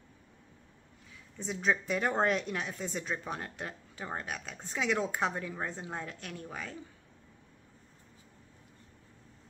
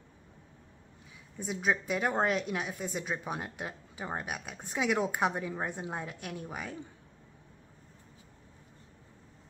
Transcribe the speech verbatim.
There's a drip there. Don't worry, you know, if there's a drip on it, don't, don't worry about that, because it's going to get all covered in resin later anyway.